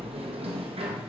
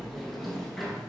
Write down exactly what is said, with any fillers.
(no speech)